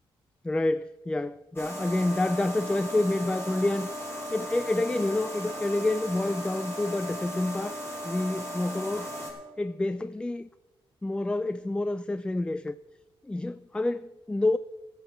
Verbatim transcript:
Right. Yeah. Yeah. Again, that that's a choice to be made by us only, and it, it, it again, you know, it, it again boils down to the discipline part we spoke about. It basically more of it's more of self-regulation. You, I mean, no.